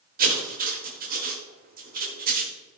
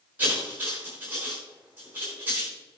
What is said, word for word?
(no speech)